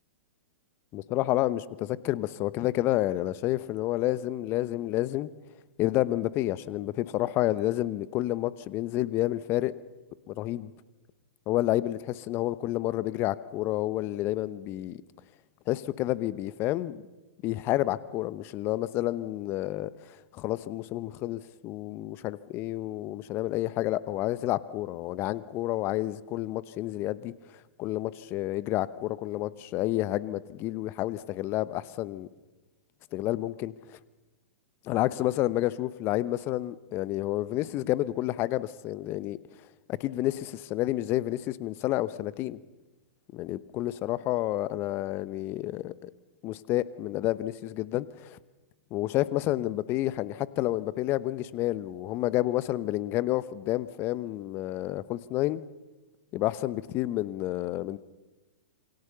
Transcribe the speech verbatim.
بصراحة لا مش متذكر، بس هو كده كده يعني أنا شايف إن هو لازم لازم لازم يبدأ بمبابي، عشان مبابي بصراحة يعني لازم كل ماتش بينزل بيعمل فارق رهيب. هو اللعيب اللي تحس إن هو كل مرة بيجري على الكورة، هو اللي دايما بي تحسه كده بي بيفهم، بيحارب على الكورة، مش اللي هو مثلا آه، خلاص الموسم خلص ومش عارف ايه ومش هنعمل اي حاجة. لا هو عايز يلعب كورة، هو جعان كورة وعايز كل ماتش ينزل يأدي، كل ماتش يجري على الكورة، كل ماتش اي هجمة تجيله يحاول يستغلها بأحسن استغلال ممكن. على عكس مثلا لما اجي اشوف لعيب مثلا، يعني هو فينيسيوس جامد وكل حاجة، بس يعني اكيد فينيسيوس السنة دي مش زي فينيسيوس من سنة او سنتين. يعني بكل صراحة أنا يعني مستاء من أداء فينيسيوس جدا. وشايف مثلا إن مبابي يعني حتى لو مبابي لعب وينج شمال وهم جابوا مثلا بلينجهام يقف قدام فاهم، آه، فولس ناين، يبقى أحسن بكتير من آه، من